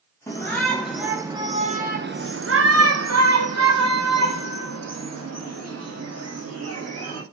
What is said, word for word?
(no speech)